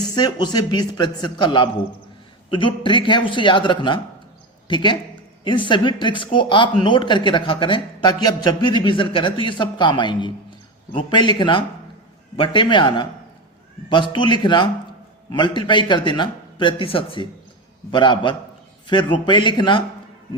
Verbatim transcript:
जिससे उसे बीस प्रतिशत का लाभ हो। तो जो ट्रिक है उसे याद रखना, ठीक है। इन सभी ट्रिक्स को आप नोट करके रखा करें ताकि आप जब भी रिवीजन करें तो ये सब काम आएंगी। रुपए लिखना, बटे में आना, वस्तु लिखना, मल्टीप्लाई कर देना प्रतिशत से बराबर, फिर रुपए लिखना,